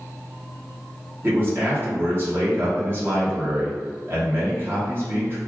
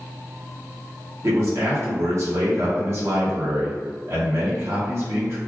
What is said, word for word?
It was afterwards laid up in his library, and many copies being